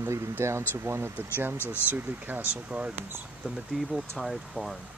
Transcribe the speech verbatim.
leading down to one of the gems of Sudeley Castle Gardens, the medieval tithe barn.